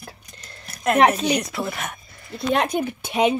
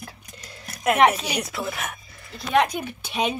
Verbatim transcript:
And actually, then you just pull it apart. You can actually pretend